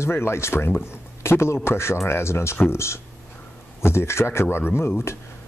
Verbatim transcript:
It's a very light spring, but keep a little pressure on it as it unscrews. With the extractor rod removed,